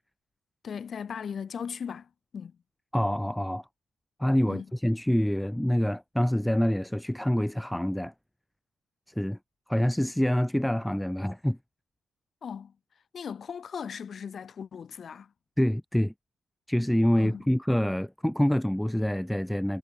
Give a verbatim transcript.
对，在巴黎的郊区吧。嗯哦哦哦，巴黎，我之嗯，前去那个，当时在那里的时候去看过一次航展，是好像是世界上最大的航展吧？哦，那个空客是不是在图卢兹啊？对对，就是因为嗯空客空空客总部是在在在那